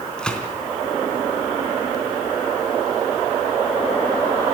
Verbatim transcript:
(no speech)